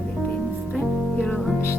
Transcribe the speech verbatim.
bildiğinizde yaralanmıştı.